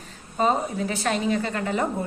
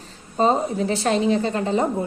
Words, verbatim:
അപ്പോൾ ഇതിൻ്റെ ഷൈനിങ് ഒക്കെ കണ്ടല്ലോ.